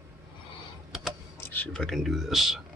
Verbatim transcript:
See if I can do this.